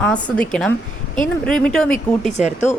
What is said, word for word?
ആസ്വദിക്കണം എന്നും റിമിറ്റോമി കൂട്ടിച്ചേർത്തു.